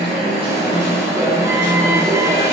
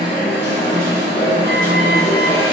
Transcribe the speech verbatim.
(no speech)